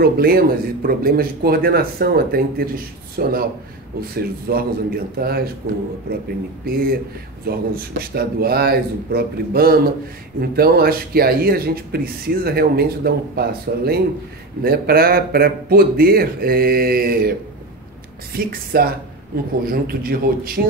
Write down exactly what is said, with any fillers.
problemas e problemas de coordenação até interinstitucional, ou seja, os órgãos ambientais com a própria N P, os órgãos estaduais, o próprio IBAMA. Então, acho que aí a gente precisa realmente dar um passo além, né, para poder é, fixar um conjunto de rotinas